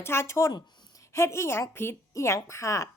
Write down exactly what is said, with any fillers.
ประชาชนเฮ็ดอีหยังผิดอีหยังพลาด